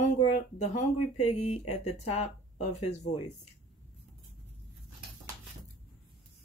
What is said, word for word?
Hungry, the hungry piggy at the top of his voice.